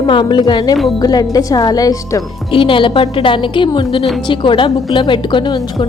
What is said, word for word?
మామూలుగానే ముగ్గులు అంటే చాలా ఇష్టం. ఈ నెల పట్టడానికి ముందు నుంచి కూడా బుక్ లో పెట్టుకొని ఉంచుకుంటాను.